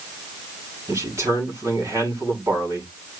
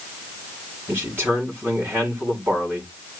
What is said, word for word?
And she turned to fling a handful of barley